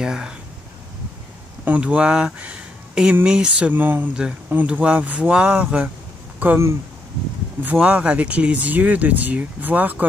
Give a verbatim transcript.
On doit aimer ce monde, on doit voir comme voir avec les yeux de Dieu, voir comme